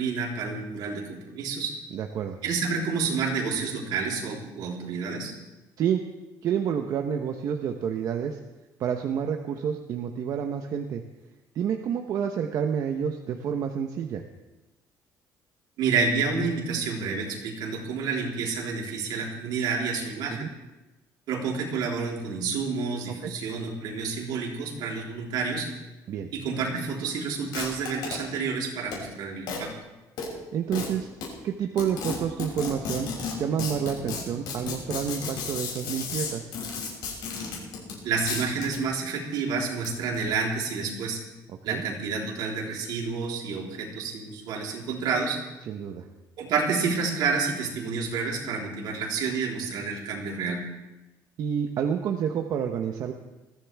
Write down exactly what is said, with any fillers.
para un mural de compromisos. De acuerdo. ¿Quieres saber cómo sumar negocios locales o, o autoridades? Sí, quiero involucrar negocios y autoridades para sumar recursos y motivar a más gente. Dime cómo puedo acercarme a ellos de forma sencilla. Mira, envía una invitación breve explicando cómo la limpieza beneficia a la comunidad y a su imagen. Propón que colaboren con insumos, Ok, difusión o premios simbólicos para los voluntarios bien. y comparte fotos y resultados de eventos anteriores para mostrar el impacto. Entonces, ¿qué tipo de fotos o información llaman más la atención al mostrar el impacto de esas limpiezas? Las imágenes más efectivas muestran el antes y después, Ok, la cantidad total de residuos y objetos inusuales encontrados. sin duda. Comparte cifras claras y testimonios breves para motivar la acción y demostrar el cambio real. ¿Y algún consejo para organizar